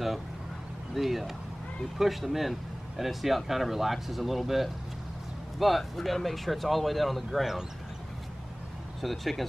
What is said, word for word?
So the uh, we push them in, and then see how it kind of relaxes a little bit. But we got to make sure it's all the way down on the ground, so the chickens